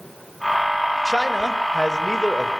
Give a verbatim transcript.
China has neither a